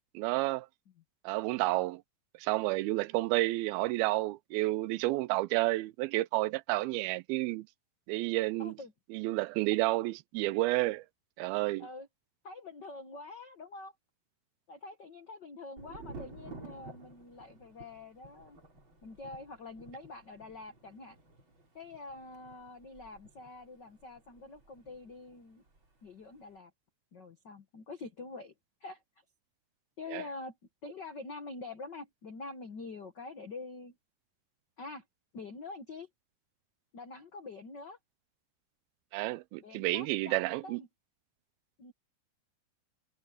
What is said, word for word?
nó ở Vũng Tàu, xong rồi du lịch công ty hỏi đi đâu, kêu đi xuống Vũng Tàu chơi, nó kiểu thôi chắc tao ở nhà chứ đi ờ, đi du lịch đi đâu, đi về quê. Trời ơi. Ừ, thấy bình thường quá đúng không, lại thấy tự nhiên thấy bình thường quá mà tự nhiên ờ, mình lại phải về đó mình chơi, hoặc là như mấy bạn ở Đà Lạt chẳng hạn, cái ờ, đi làm xa đi làm xa xong cái lúc công ty đi nghỉ dưỡng Đà Lạt rồi xong không có gì thú vị. Chứ Dạ. ờ, tính ra Việt Nam mình đẹp lắm mà, Việt Nam mình nhiều cái để đi. À, biển nữa anh Chi, Đà Nẵng có biển nữa, À, thì biển biển biển Cát thì Đà Tràng Nẵng, Tinh. Ừ,